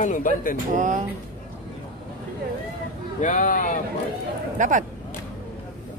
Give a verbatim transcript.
Anu Banten. Oh. Ya. Dapat.